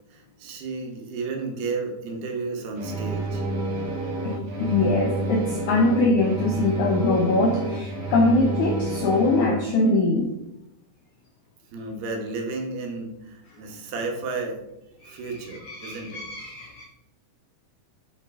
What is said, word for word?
She even gave interviews on stage. Yes, it's unreal to see a robot communicate so naturally. Uh, We're living in a sci fi future, isn't it?